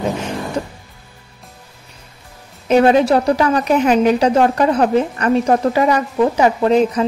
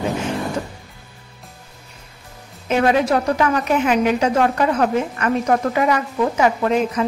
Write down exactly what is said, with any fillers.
এবারে যতটা আমাকে হ্যান্ডেলটা দরকার হবে আমি ততটা রাখবো, তারপরে এখানে